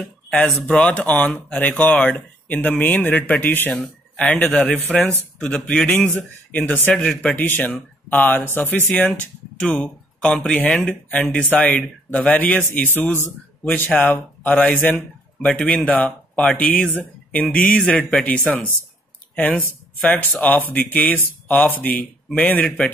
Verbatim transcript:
as brought on record in the main writ petition and the reference to the pleadings in the said writ petition are sufficient to comprehend and decide the various issues which have arisen between the parties in these writ petitions. Hence, facts of the case of the main writ petition